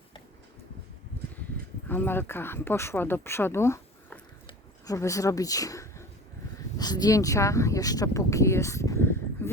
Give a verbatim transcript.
Amelka poszła do przodu, żeby zrobić zdjęcia, jeszcze póki jest